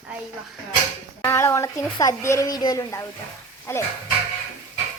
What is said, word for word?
നാളെ ഓണത്തിന് സദ്യയുടെ വീഡിയോയിലുണ്ടാവും കേട്ടോ അല്ലേ?